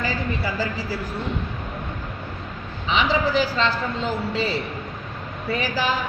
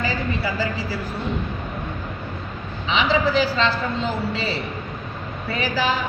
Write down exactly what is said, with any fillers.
అనేది మీకు అందరికీ తెలుసు. ఆంధ్రప్రదేశ్ రాష్ట్రంలో ఉండే పేద